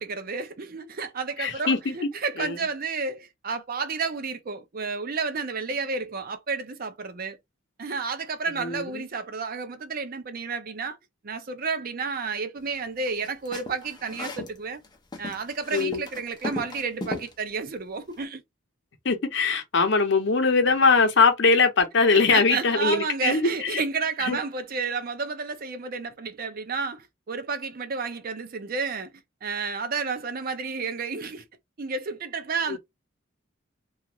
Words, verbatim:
சாப்பிட்டுக்கிறது. அதுக்கப்புறம் ம். கொஞ்சம் வந்து அ பாதி தான் ஊறியிருக்கும். அ உள்ள வந்து அந்த வெள்ளையாவே இருக்கும். அப்ப எடுத்து சாப்பிடுறது. அதுக்கப்புறம் நல்லா ம். ஊறி சாப்பிடுறது. ஆக மொத்தத்தில என்ன பண்ணிருவேன் அப்டின்னா, நான் சுடுறேன் அப்டின்னா, எப்பவுமே வந்து எனக்கு ஒரு பாக்கெட் தனியா சுட்டுக்குவேன். அ அதுக்கப்புறம் வீட்ல ம். இருக்கிறவங்களுக்கெல்லாம் மறுபடியும் ரெண்டு பாக்கெட் தனியா சுடுவோம். ஆமா. நம்ம மூணு விதமா சாப்பிடையில பத்தாது இல்லையா ஆமாங்க. வீட்டாளுங்களுக்கு. எங்கடா காணாம போச்சு. நான் மொத மொதல்ல செய்யும்போது என்ன பண்ணிட்டேன் அப்டின்னா, ஒரு பாக்கெட் மட்டும் வாங்கிட்டு வந்து செஞ்சேன். அ அதான் நான் சொன்ன மாதிரி எங்க இங்க சுட்டுட்டு இருப்பேன். ம்.